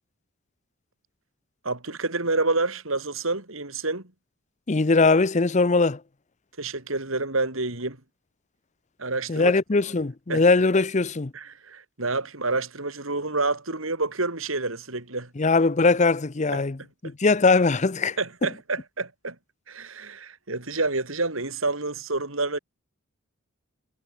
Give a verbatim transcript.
Abdülkadir merhabalar. Nasılsın? İyi misin? İyidir abi, seni sormalı. Teşekkür ederim. Ben de iyiyim. Neler Araştırmacı yapıyorsun? Nelerle uğraşıyorsun? ne yapayım? Araştırmacı ruhum rahat durmuyor. Bakıyorum bir şeylere sürekli. Ya abi bırak artık ya. Git yat abi artık. Yatacağım, yatacağım da insanlığın sorunlarına